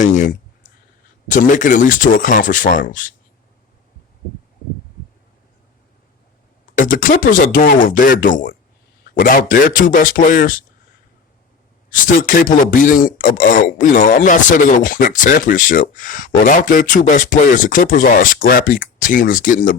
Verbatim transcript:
opinion, to make it at least to a conference finals. If the Clippers are doing what they're doing without their two best players, still capable of beating, uh, uh, you know, I'm not saying they're going to win a championship, but without their two best players, the Clippers are a scrappy team that's getting the